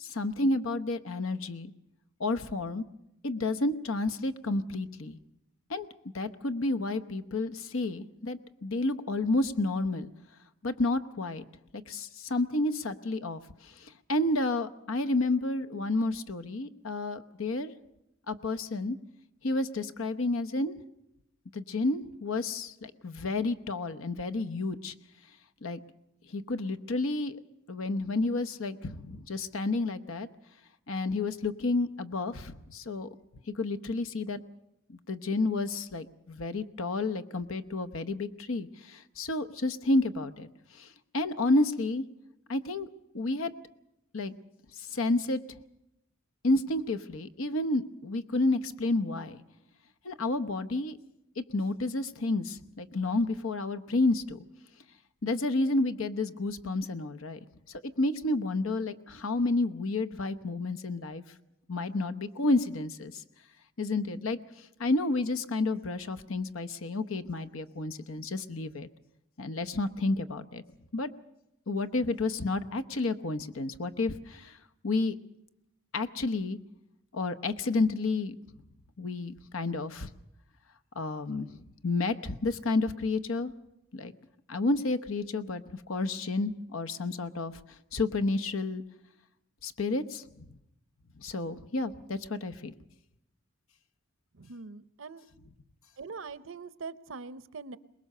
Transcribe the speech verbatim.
something about their energy or form, it doesn't translate completely. And that could be why people say that they look almost normal, but not quite. Like s- something is subtly off. And uh, I remember one more story. Uh, there, a person he was describing as in the jinn was like very tall and very huge, like he could literally, when when he was like just standing like that and he was looking above, so he could literally see that the jinn was like very tall, like compared to a very big tree. So just think about it. And honestly, I think we had like sense it instinctively, even we couldn't explain why. And our body, it notices things like long before our brains do. That's the reason we get this goosebumps and all, right? So it makes me wonder like how many weird vibe moments in life might not be coincidences, isn't it? Like I know we just kind of brush off things by saying, okay, it might be a coincidence, just leave it and let's not think about it. But what if it was not actually a coincidence? What if we actually or accidentally we kind of um, met this kind of creature, like I won't say a creature, but of course jinn or some sort of supernatural spirits. So yeah, that's what I feel. Hmm. And you know, I think that science can